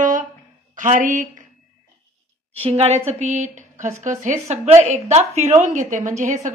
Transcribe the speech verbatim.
खारीक, शिंगाड्याचं पीठ, खसखस हे सगळं एकदा फिरवून घेते. म्हणजे हे सगळं